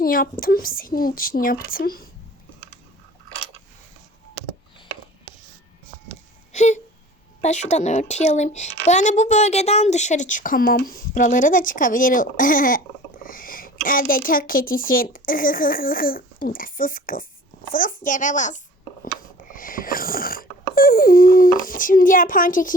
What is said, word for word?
yaptım. Senin için yaptım. Ben şuradan örtüyü alayım. Ben de bu bölgeden dışarı çıkamam. Buralara da çıkabilirim. Nerede çok kötüsün. Sus kız. Sus yaramaz. Şimdi diğer pankeki